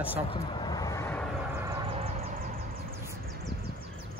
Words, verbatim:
Something.